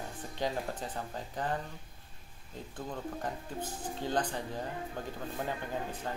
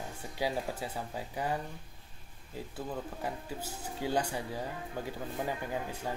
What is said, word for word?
Nah, sekian dapat saya sampaikan. Itu merupakan tips sekilas saja bagi teman-teman yang pengen Islam